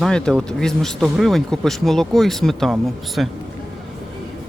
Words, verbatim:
Знаєте, от візьмеш сто гривень, купиш молоко і сметану. Все.